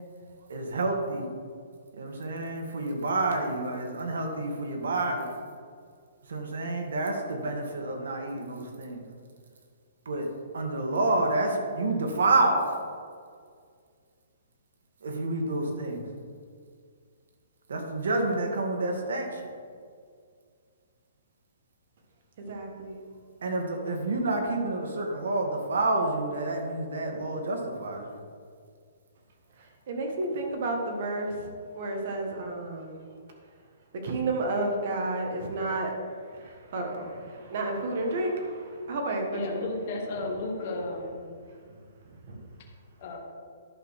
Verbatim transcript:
is healthy. You know what I'm saying? For your body, like it's unhealthy for your body. See what I'm saying? That's the benefit of not eating those things. But under the law, that's you defile if you eat those things. That's the judgment that comes with that statute. Exactly. And if the, if you're not keeping a certain law defiles you, that means that law justifies you. It makes me think about the verse where it says, um, "The kingdom of God is not uh, not in food and drink." I hope I. Yeah, Luke. That's uh, Luke. Um, uh,